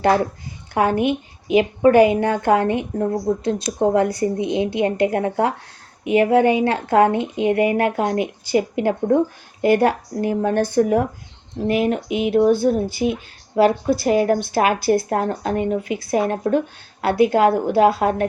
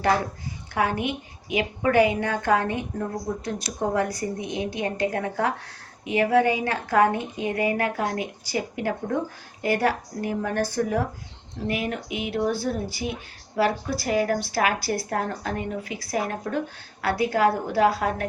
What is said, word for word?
ఉంటారు. కానీ ఎప్పుడైనా కానీ నువ్వు గుర్తుంచుకోవాల్సింది ఏంటి అంటే కనుక, ఎవరైనా కానీ ఏదైనా కానీ చెప్పినప్పుడు లేదా నీ మనసులో నేను ఈ రోజు నుంచి వర్క్ చేయడం స్టార్ట్ చేస్తాను అని నువ్వు ఫిక్స్ అయినప్పుడు, అది కాదు ఉదాహరణకి